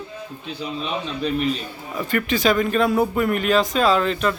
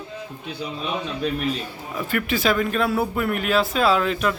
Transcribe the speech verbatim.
fifty seven gram নব্বই মিলি আছে আর এটার